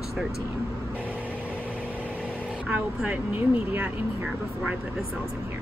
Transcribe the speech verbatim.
thirteen. I will put new media in here before I put the cells in here.